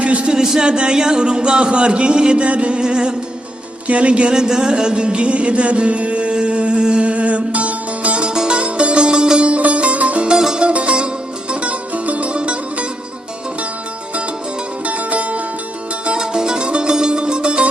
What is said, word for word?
küstürse de yavrum kalkar giderim. Gelin gelin de öldüm giderim.